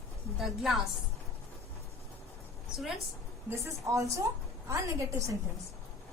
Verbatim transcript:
the glass. Students, this is also a negative sentence.